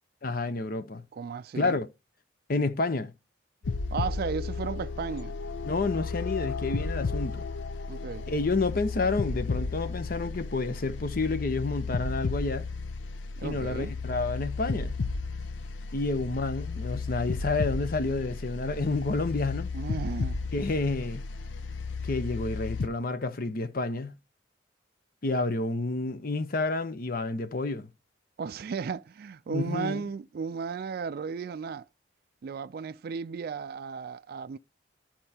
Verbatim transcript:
Ajá, en Europa. ¿Cómo así? Claro, en España. Ah, o sea, ellos se fueron para España. No, no se han ido, es que ahí viene el asunto. Ok. Ellos no pensaron, de pronto no pensaron que podía ser posible que ellos montaran algo allá y no Ok. la registraban en España. Y llegó un man, no, nadie sabe de dónde salió, debe ser una- un colombiano, Mm. que, que llegó y registró la marca Frisbee España y abrió un Instagram y va a vender pollo. O sea, un Ujú. man, un man agarró y dijo, nada, le voy a poner frisbee a, a, a mi